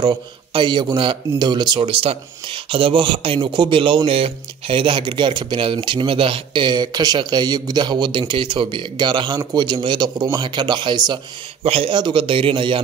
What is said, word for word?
ay iyaguna dawlad soo dhistaan hadaba aynu ku bilownay hay'adaha gargaarka bini'aadamtinimada ee ka shaqeeya gudaha wadanka Ethiopia gaar ahaan kuwa jamciyadda quruumaha ka dhaxaysa waxay aad uga dayrinayaan